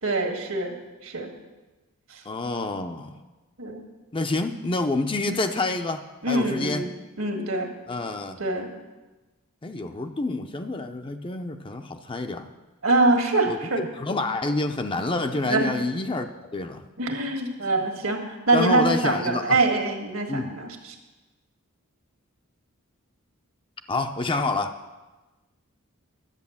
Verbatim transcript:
对，是是，哦，嗯那行，那我们继续再猜一个，还有时嗯间。嗯嗯，对呃，对，哎，有时候动物相对来说还真是可能好猜一点儿。嗯，是我觉得河是，马已经很难了，竟然要一下儿就猜对了。嗯，行，那您再然后我再想一个，想一个吧。哎哎啊，哎，你再想一嗯，个。好，我想好了。